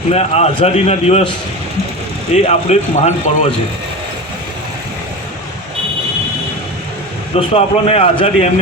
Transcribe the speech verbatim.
ને આ આઝાદીના દિવસ એ આપણું એક મહાન પર્વ છે. દોસ્તો, આપણને આઝાદી એમને